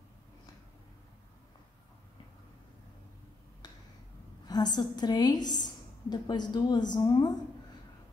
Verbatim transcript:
Faço três, depois duas, uma,